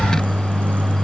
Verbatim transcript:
(no speech)